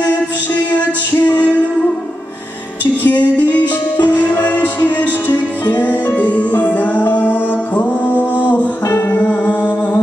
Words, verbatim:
Przyjacielu, czy kiedyś byłeś jeszcze kiedyś zakochany?